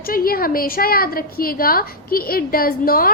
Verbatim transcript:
बच्चों ये हमेशा याद रखिएगा कि इट डज नॉट